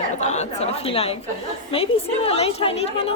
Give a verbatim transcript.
That's a feeling. Maybe sooner or later I need one of